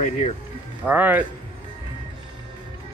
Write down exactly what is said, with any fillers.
Right here. All right.